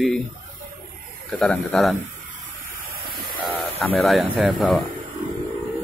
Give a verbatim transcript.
getaran-getaran uh, kamera yang saya bawa.